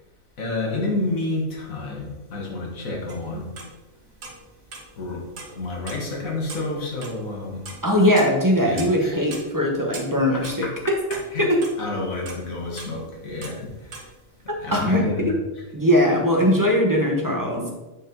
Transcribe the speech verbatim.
Uh, in the meantime, I just want to check on my rice I got on the stove, so... Um, oh yeah, do that. You would hate for it to like burn or stick. I don't want it to go with smoke, yeah. Right. Yeah, well enjoy your dinner, Charles.